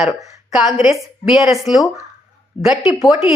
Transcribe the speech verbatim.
కాంగ్రెస్ బీఆర్ఎస్లు గట్టి పోటీ